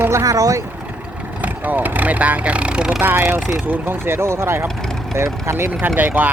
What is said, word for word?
ละห้าร้อยก็ไม่ต่างจากคูโบต้า แอล สี่สิบ ของเสียโดเท่าไหร่ครับแต่คันนี้เป็นคันใหญ่กว่า